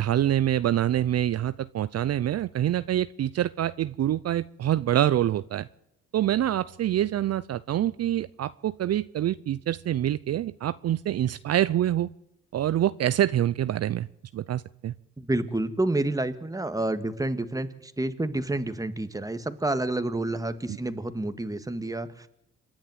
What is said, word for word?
ढालने में, बनाने में, यहाँ तक पहुँचाने में कहीं न कहीं एक टीचर का, एक गुरु का एक बहुत बड़ा रोल होता है। तो मैं ना आपसे ये जानना चाहता हूँ कि आपको कभी कभी टीचर से मिल के आप उनसे इंस्पायर हुए हो? और वो कैसे थे उनके बारे में कुछ बता सकते हैं? बिल्कुल, तो मेरी लाइफ में ना अ, डिफरेंट डिफरेंट स्टेज पे डिफरेंट डिफरेंट टीचर आए, सबका अलग-अलग रोल रहा, किसी ने बहुत मोटिवेशन दिया,